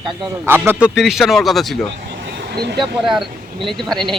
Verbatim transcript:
আপনার তো তিরিশটা নেওয়ার কথা ছিল, তিনটা পরে আর মিলাইতে পারি নাই।